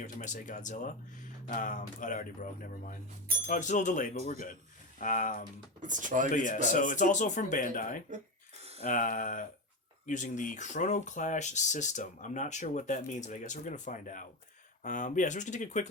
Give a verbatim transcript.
every time I say Godzilla. Um, oh, it already broke. Never mind. Oh, it's a little delayed, but we're good. Um, it's trying but yeah, its so it's also from Bandai. Uh, using the Chrono Clash system. I'm not sure what that means, but I guess we're going to find out. Um, but yeah, so we're just going to take a quick